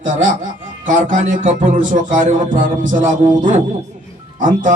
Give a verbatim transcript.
ಕಾರ್ಖಾನೆ ಕಬ್ಬು ನುಡಿಸುವ ಕಾರ್ಯವನ್ನು ಪ್ರಾರಂಭಿಸಲಾಗುವುದು ಅಂತ